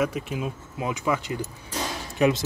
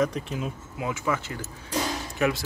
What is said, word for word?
aqui no modo de partida. Quero